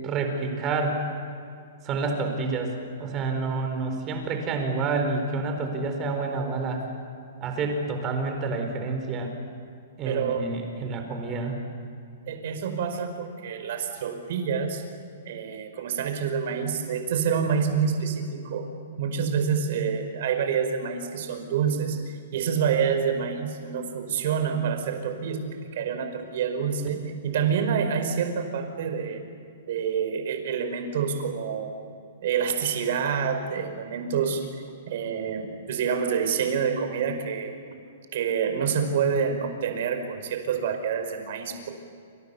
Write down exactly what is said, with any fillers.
replicar son las tortillas. O sea, no, no siempre quedan igual y que una tortilla sea buena o mala hace totalmente la diferencia en, Pero eh, en la comida. e- eso pasa porque las tortillas, eh, como están hechas de maíz, necesita ser un maíz muy específico. Muchas veces eh, hay variedades de maíz que son dulces y esas variedades de maíz no funcionan para hacer tortillas porque te quedaría una tortilla dulce. Y también hay, hay cierta parte de, de e- elementos como elasticidad, de elementos, eh, pues digamos, de diseño de comida que, que no se pueden obtener con ciertas variedades de maíz.